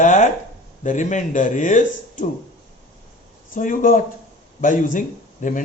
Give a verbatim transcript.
that the remainder is two. So you got by using remainder.